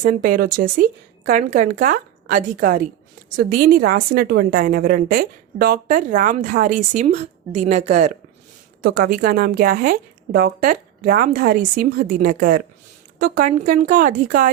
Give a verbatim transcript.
Lesson పేరు వచ్చేసి కణ్ కణ్ కా అధికారి. సో దీన్ని రాసినటువంటి ఆయన ఎవరంటే డాక్టర్ రామ్ధారీ సింహ్ దినకర్. तो कवि का नाम क्या है? डॉक्टर रामधारी सिंह दिनकर. तो कण कण का अधिकारी